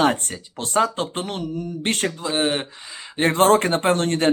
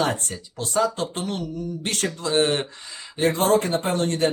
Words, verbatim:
п'ятнадцять посад, тобто, ну, більше як два роки, напевно, ніде